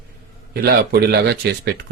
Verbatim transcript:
ఇలా పొడిలాగా చేసి పెట్టుకున్నాను.